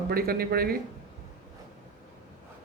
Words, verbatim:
बड़ी करनी पड़ेगी।